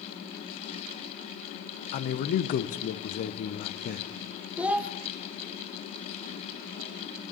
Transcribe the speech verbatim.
I never knew goat's milk was anything like that. Yeah.